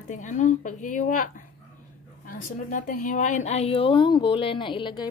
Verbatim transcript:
Ating ano, paghiwa. Ang sunod nating hiwain ay yung gulay na ilagay